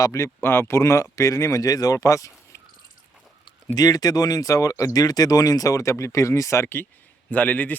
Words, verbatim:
आपली पूर्ण पेरणी म्हणजे जवळपास दीड ते दोन इंचावर दीड ते दोन इंचावरती आपली पेरणी सारखी झालेली दिसते.